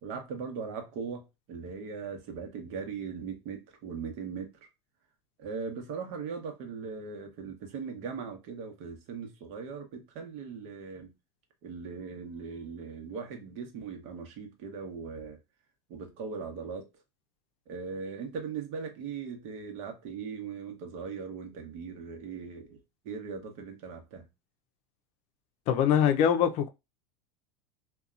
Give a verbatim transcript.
ولعبت برضو ألعاب قوة اللي هي سباقات الجري ال مية متر وال ميتين متر. آه، بصراحة الرياضة في ال- في ال- في سن الجامعة وكده وفي السن الصغير بتخلي ال ال ال ال الواحد جسمه يبقى نشيط كده و- وبتقوي العضلات. آه، انت بالنسبة لك ايه ت- لعبت ايه و- وانت صغير وانت كبير؟ ايه ايه الرياضات اللي انت لعبتها؟ طب انا هجاوبك